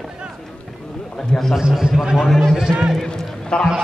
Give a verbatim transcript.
Biasa